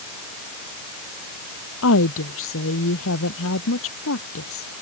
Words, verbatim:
I dare say you haven't had much practice.